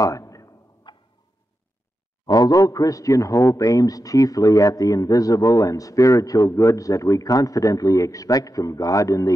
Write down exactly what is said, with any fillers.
God. Although Christian hope aims chiefly at the invisible and spiritual goods that we confidently expect from God in the